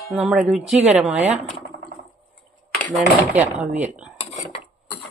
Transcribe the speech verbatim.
നമ്മുടെ രുചികരമായ വെണ്ടയ്ക്ക അവിയൽ.